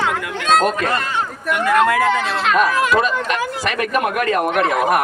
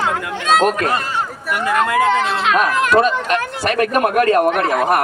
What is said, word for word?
okay હા થોડા સાહેબ એકદમ અગાડી આવો અગાડી આવો હા